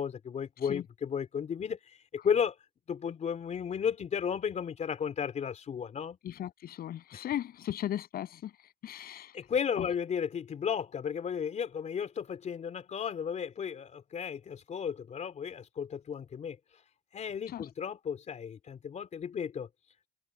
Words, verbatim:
cosa che vuoi vuoi Sì. che vuoi condivide e quello dopo due mi un minuto interrompe e incomincia a raccontarti la sua, no? I fatti suoi. Sì, succede spesso. E quello O voglio dire ti ti blocca, perché voglio dire, io come io sto facendo una cosa, vabbè poi, uhm, okay, ti ascolto, però poi ascolta tu anche me. Eh, lì Certo. purtroppo sai, tante volte ripeto